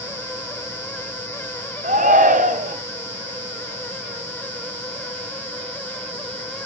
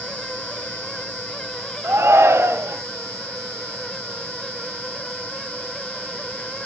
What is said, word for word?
(no speech)